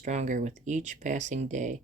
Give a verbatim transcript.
stronger with each passing day.